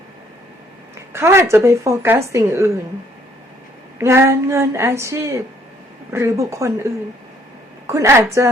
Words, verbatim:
เขาอาจจะไปโฟกัสสิ่งอื่นงานเงินอาชีพหรือบุคคลอื่นคุณอาจจะ